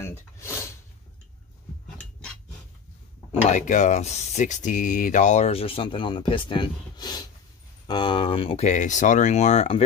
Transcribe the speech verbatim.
and like uh, sixty dollars or something on the piston. Um, okay, soldering wire. I'm very